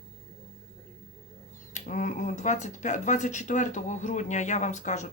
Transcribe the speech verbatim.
двадцять четвертого грудня, я вам скажу,